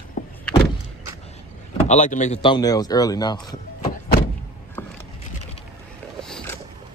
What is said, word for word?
I like to make the thumbnails early now.